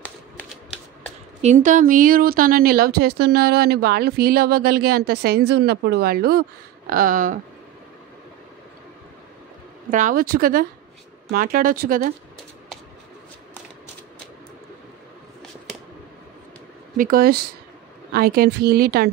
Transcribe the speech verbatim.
ఇంత మీరు తనని లవ్ చేస్తున్నారు అని వాళ్ళు ఫీల్ అవ్వగలిగే అంత సెన్స్ ఉన్నప్పుడు వాళ్ళు రావచ్చు కదా, మాట్లాడవచ్చు కదా. Because I can feel it